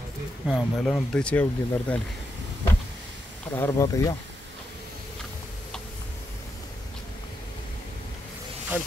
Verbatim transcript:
ما لا نضيت يا ولدي الله يرضي عليك العرباطيه.